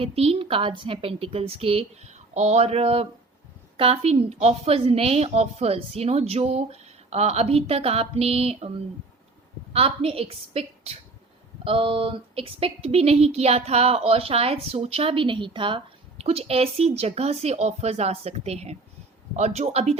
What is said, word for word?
ये तीन कार्ड्स हैं पेंटिकल्स के, और काफ़ी ऑफर्स, नए ऑफर्स, यू नो, जो अभी तक आपने आपने एक्सपेक्ट एक्सपेक्ट भी नहीं किया था और शायद सोचा भी नहीं था, कुछ ऐसी जगह से ऑफर्स आ सकते हैं और जो अभी